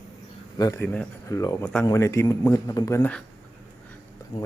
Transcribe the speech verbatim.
แล้วทีนี้เรามาตั้งไว้ในที่มืดๆนะเพื่อนๆนะ